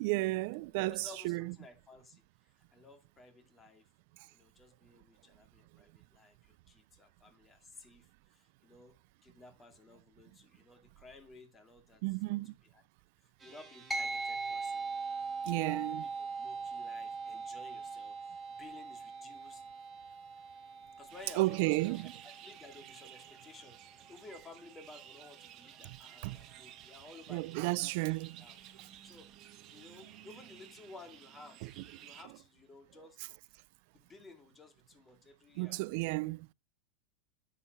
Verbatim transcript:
Yeah, So that's that was true. something I fancy. I love private life, you know, just being rich and having a private life. Your kids and family are safe, you know, kidnappers are not even going to, you know, the crime rate and all that is going to be high. You'll not be a targeted person. You Yeah. live a low key life, enjoying yourself, billing is reduced. Because when you're rich, I, Okay. I believe that there'll be some expectations. Even your family members will not want to believe that ah, you are broke. You are all over the Well, place. that's You have true. this, you have. So, you know, even the little one you have, you have to, you know, just the billing will just be too much every Me year. too. Yeah.